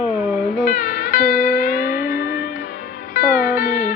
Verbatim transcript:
আমি